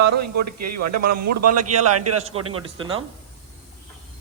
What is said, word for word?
ఇంకోటి కేయూ అంటే మనం మూడు బండ్లకి ఇవ్వాలి యాంటీ రస్ట్ కోటింగ్ కొట్టిస్తున్నాం.